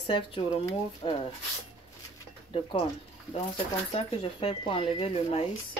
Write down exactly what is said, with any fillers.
Serve to remove uh, the corn. Donc c'est comme ça que je fais pour enlever le maïs.